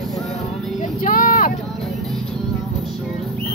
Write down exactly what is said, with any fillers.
Good job.